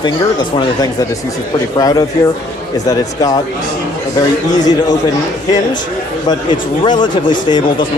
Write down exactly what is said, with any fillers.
finger. That's one of the things that Asus is pretty proud of here, is that it's got a very easy to open hinge, but it's relatively stable, doesn't